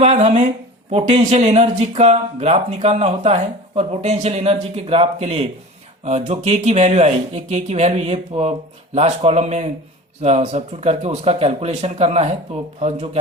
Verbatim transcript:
बाद हमें potential energy का ग्राफ निकालना होता है और पोटेंशियल एनर्जी के ग्राफ के लिए जो के की वैल्यू आई, एक के की वैल्यू ये लास्ट कॉलम में सब्स्टिट्यूट करके उसका कैलकुलेशन करना है। तो फर्स्ट जो